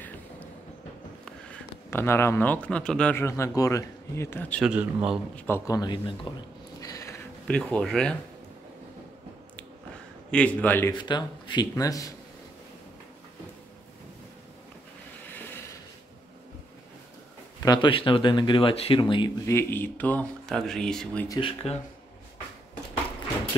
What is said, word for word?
Панорамное окна туда же на горы. И отсюда с балкона видно горы. Прихожая. Есть два лифта. Фитнес. Проточный водонагреватель фирмы Веито. Также есть вытяжка.